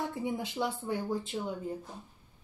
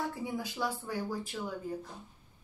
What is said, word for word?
так и не нашла своего человека.